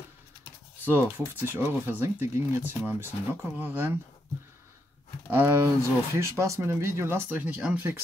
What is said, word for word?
So, fünfzig Euro versenkt, die gingen jetzt hier mal ein bisschen lockerer rein. Also, viel Spaß mit dem Video, lasst euch nicht anfixen.